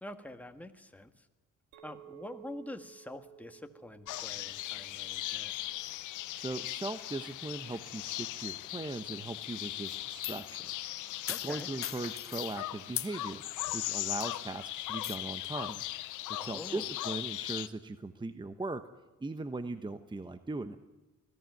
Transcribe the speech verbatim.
Okay, that makes sense. Uh, what role does self-discipline play in time management? So self-discipline helps you stick to your plans and helps you resist distraction. It's okay. going to encourage proactive behavior, which allows tasks to be done on time. And self-discipline ensures that you complete your work even when you don't feel like doing it.